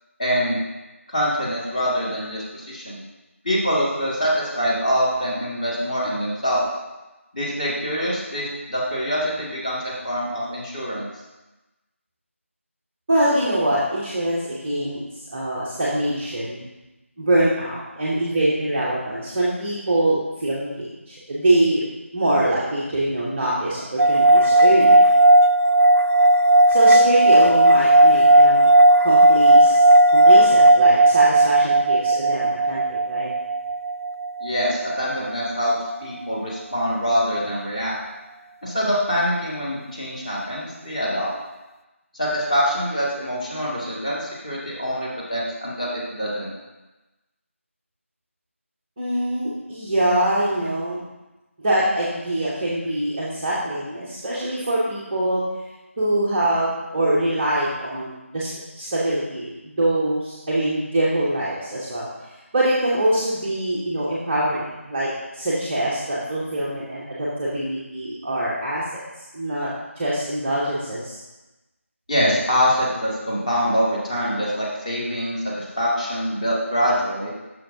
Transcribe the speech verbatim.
and confidence rather than just position. People who feel satisfied often invest more in themselves. They stay curious, they, the curiosity becomes a form of insurance. Well, you know what? Insurance against uh, stagnation, burnout, and even irrelevance. When people feel engaged, they more likely to you know notice opportunities early. So security alone might make them complace, complacent. Like satisfaction keeps them attentive, right? Yes, attentiveness helps people respond rather than react. Instead of panicking when change happens, they adapt. Satisfaction builds emotional resilience, security only protects until it doesn't. Mm, yeah, you know, that idea can be unsettling, especially for people who have or rely on the st- stability, those, I mean, their whole lives as well. But it can also be, you know, empowering, like suggest that fulfillment and adaptability are assets, not just indulgences. Yes, assets compound over time, just like savings, satisfaction built gradually.